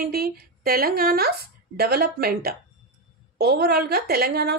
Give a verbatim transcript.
ఏంటి? తెలంగాణస్ డెవలప్మెంట్. ఓవరాల్గా తెలంగాణ